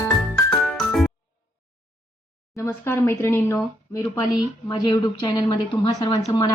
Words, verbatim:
नमस्कार मैत्रिणींनो, मी रुपाली. माझ्या यूट्यूब चॅनलमध्ये तुम्हा सर्वांचं मना